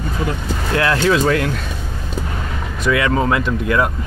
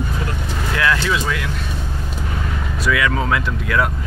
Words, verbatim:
Yeah, he was waiting. So he had momentum to get up.